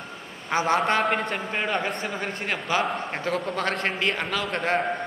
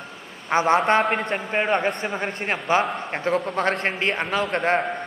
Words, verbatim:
ఆ వాతాపిని చంపాడు అగస్త్య మహర్షిని. అబ్బా ఎంత గొప్ప మహర్షి అండి అన్నావు కదా,